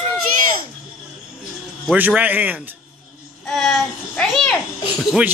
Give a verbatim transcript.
Jude. Where's your right hand? Uh, right here.